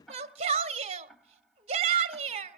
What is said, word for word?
I'll kill you! Get out here!